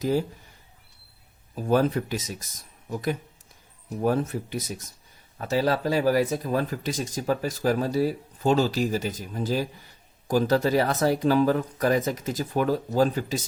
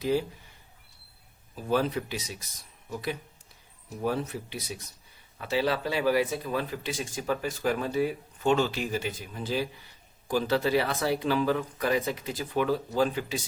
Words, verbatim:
ये one fifty six okay one fifty six. आता याला आपल्याला हे बघायचं की वन फिफ्टी सिक्सची परफेक्ट स्क्वेअरमध्ये फोड होती का त्याची, म्हणजे कोणता तरी असा एक नंबर करायचा की त्याची फोड वन फिफ्टी